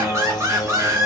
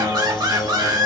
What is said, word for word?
(no speech)